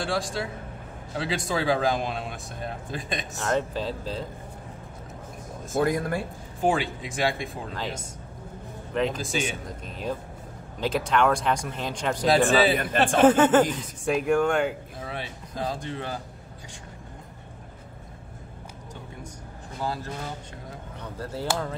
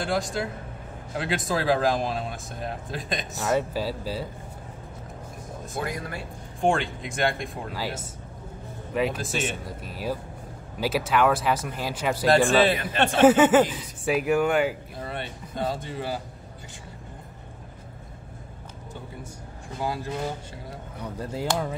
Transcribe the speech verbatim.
Duster. I have a good story about round one I want to say after this. All right, bet, bet. forty in the main? forty, exactly forty. Nice. Yeah. Very Love consistent looking, yep. Make a towers, have some hand traps, say That's good it. luck. That's all it needs. Say good luck. All right, I'll do uh, extra deck now. Tokens. Siobhan Joel, shout out. Oh, there they are, right?